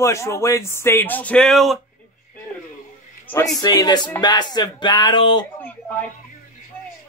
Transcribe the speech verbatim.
Bush will win stage two. Let's see this massive battle.